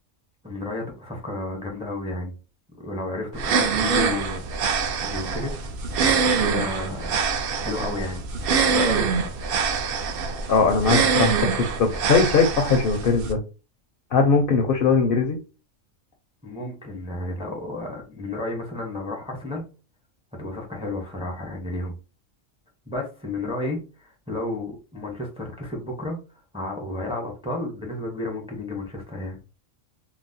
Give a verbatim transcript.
اللي رأيي هتبقى صفقة جامدة أوي يعني، ولو عرفتوا تستغلوا جوكريس هتبقى حلوة أوي يعني. اه انا معاك بصراحه في التخطيط. طب شايف شايف صح جوكيرز ده، هل ممكن يخش دوري انجليزي؟ ممكن يعني لو من رأيي مثلا لو راح أرسنال هتبقى صفقة حلوة بصراحة يعني ليهم. بس من رأيي لو مانشستر كسب بكرة ع- وهيلعب أبطال بنسبة كبيرة ممكن يجي مانشستر يعني.